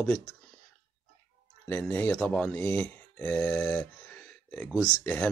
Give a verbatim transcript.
لان هي طبعا ايه جزء هام